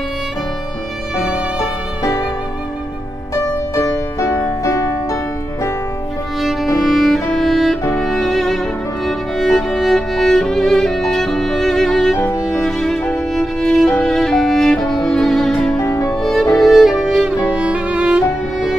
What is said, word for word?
(no speech)